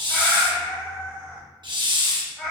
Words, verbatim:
(no speech)